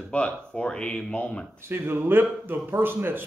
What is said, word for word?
But for a moment. See, the lip, the person that's